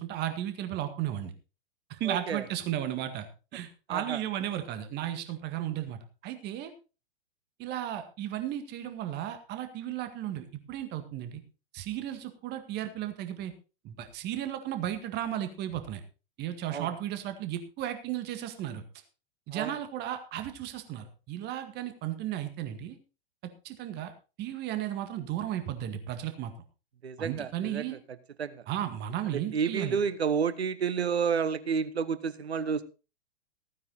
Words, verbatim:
అంటే ఆ టీవీకెళ్ళిపోయి లాక్కునేవాడిని. నాతో ఓకే. పెట్టేసుకునేవాడిని మాట. ఆళ్ళు ఆహా! ఏమనేవారు కాదు. నా ఇష్టం ప్రకారం ఉండేది మాట. అయితే ఇలా ఇవన్నీ చేయడం వల్ల అలా టీవీల్లో ఆటిల్లో ఉండేవి. ఇప్పుడేంటవుతుందండి, సీరియల్స్‌కి కూడా టీఆర్‌పీలవి తగ్గిపోయి బ సీరియల్‌లో కన్నా బయట డ్రామాలు ఎక్కువైపోతున్నాయి. ఏవో చ అవును. షార్ట్ వీడియోస్ ఆటిల్లో ఎక్కువ యాక్టింగ్‌లు చేసేస్తున్నారు. అవును. జనాలు కూడా అవి చూసేస్తున్నారు. ఇలాగ గాని కంటిన్యూ అయితేనండి, ఖచ్చితంగా టీవీ అనేది మాత్రం దూరం అయిపోద్దండి ప్రజలకు మాత్రం. నిజంగా. అందుకని నిజంగా. ఖచ్చితంగా. ఆ! మనం అంటే ఏం టీవీలు చేయాలి ఇంకా ఓటీటీలు వాళ్ళకి ఇంట్లో కూర్చొని సినిమాలు చూస్